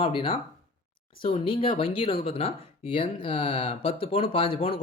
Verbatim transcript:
அப்படின்னா ஸோ நீங்கள் வங்கியில் வந்து பார்த்தீங்கன்னா என் பத்து பவுன் பாஞ்சு பவுன்